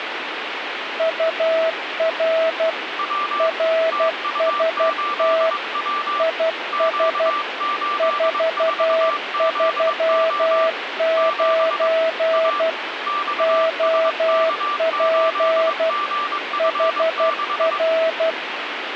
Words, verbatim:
(no speech)